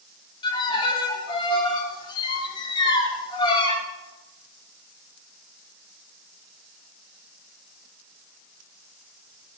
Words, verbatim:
(no speech)